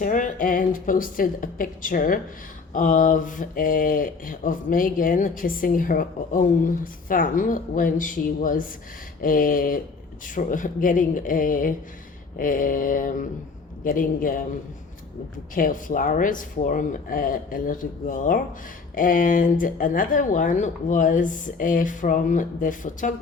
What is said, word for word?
and posted a picture of a, of Megan kissing her own thumb when she was uh, tr- getting a, a getting um, a bouquet of flowers from a, a little girl, and another one was uh, from the photographer